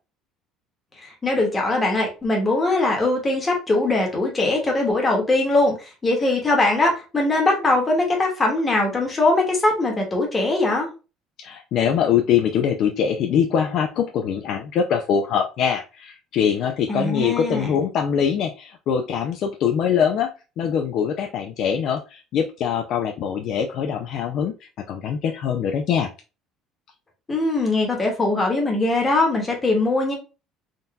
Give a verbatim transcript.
Nếu được chọn á bạn ơi, mình muốn á là ưu tiên sách chủ đề tuổi trẻ cho cái buổi đầu tiên luôn. Vậy thì theo bạn đó, mình nên bắt đầu với mấy cái tác phẩm nào trong số mấy cái sách mà về tuổi trẻ vậy? Nếu mà ưu tiên về chủ đề tuổi trẻ thì Đi qua Hoa Cúc của Nguyễn Ánh rất là phù hợp nha. Truyện á, thì có nhiều cái tình À, huống tâm lý nè, rồi cảm xúc tuổi mới lớn á, nó gần gũi với các bạn trẻ nữa, giúp cho câu lạc bộ dễ khởi động hào hứng và còn gắn kết hơn nữa đó nha. ừm, nghe có vẻ phù hợp với mình ghê đó, mình sẽ tìm mua nha.